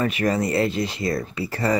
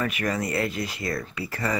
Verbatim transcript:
punch around the edges here because